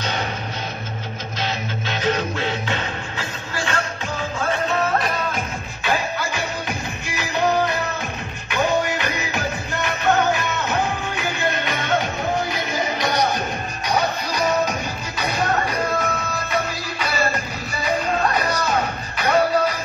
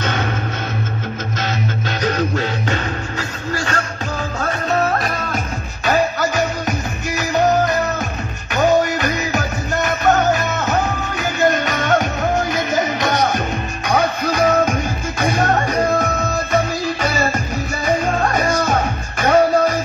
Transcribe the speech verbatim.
(no speech)